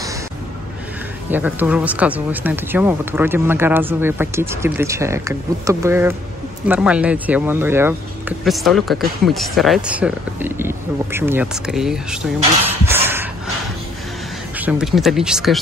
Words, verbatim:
Я как-то уже высказывалась на эту тему, вот вроде многоразовые пакетики для чая, как будто бы нормальная тема, но я как представлю, как их мыть, стирать, и, в общем, нет, скорее что-нибудь, что-нибудь металлическое,